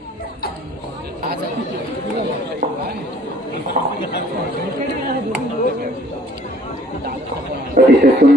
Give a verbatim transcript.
अतिशय